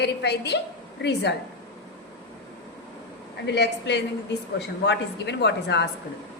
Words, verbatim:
Verify the result. I will explain this question. What is given, what is asked.